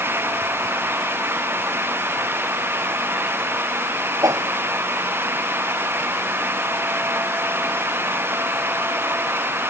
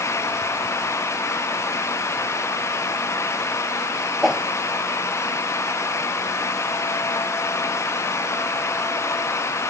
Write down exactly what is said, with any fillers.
(no speech)